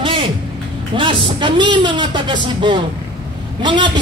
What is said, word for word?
Nas kami mga taga Cebu, mga